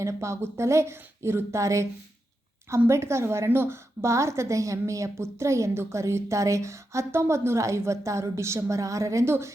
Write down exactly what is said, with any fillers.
ನೆನಪಾಗುತ್ತಲೇ ಇರುತ್ತಾರೆ. ಅಂಬೇಡ್ಕರ್ ಅವರನ್ನು ಭಾರತದ ಹೆಮ್ಮೆಯ ಪುತ್ರ ಎಂದು ಕರೆಯುತ್ತಾರೆ. ಹತ್ತೊಂಬತ್ತು ನೂರ ಐವತ್ತಾರು ಡಿಸೆಂಬರ್ ಆರರಂದು